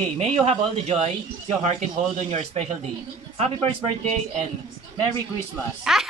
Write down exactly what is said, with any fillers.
Hey, may you have all the joy your heart can hold on your special day. Happy first birthday and Merry Christmas!